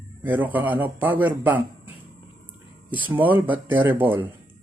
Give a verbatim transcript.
Meron kang ano, power bank. Small but terrible.